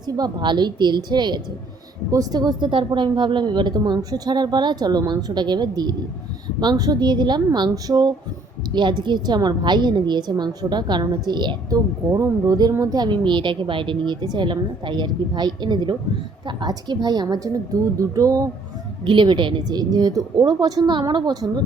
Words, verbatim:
বা ভালোই তেল ছেড়ে গেছে। কষতে কষতে তারপর আমি ভাবলাম এবারে তো মাংস ছাড়ার পালা, চলো মাংসটাকে এবার দিয়ে দিই। মাংস দিয়ে দিলাম। মাংস আজকে হচ্ছে আমার ভাই এনে দিয়েছে মাংসটা, কারণ হচ্ছে এত গরম রোদের মধ্যে আমি মেয়েটাকে বাইরে নিয়ে যেতে চাইলাম না, তাই আর কি ভাই এনে দিল। তা আজকে ভাই আমার জন্য দু দুটো গিলে বেটে এনেছে, যেহেতু ওরও পছন্দ আমারও পছন্দ,